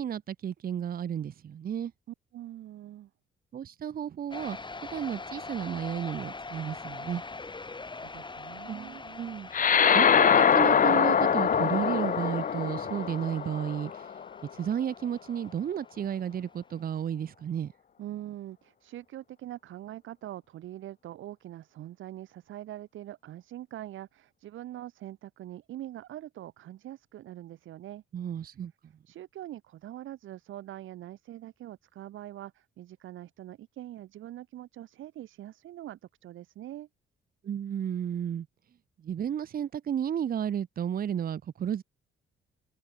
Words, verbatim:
になった経験があるんですよね。ううーん。こうした方法は普段の小さな迷いにも使えますよね。そうですうんね。うん。根本的な考え方を取り入れる場合とそうでない場合、決断や気持ちにどんな違いが出ることが多いですかね？うーん、宗教的な考え方を取り入れると大きな存在に支えられている安心感や自分の選択に意味があると感じやすくなるんですよね。ああ、そうかも。宗教にこだわらず相談や内省だけを使う場合は身近な人の意見や自分の気持ちを整理しやすいのが特徴ですね。うーん。自分の選択に意味があると思えるのは心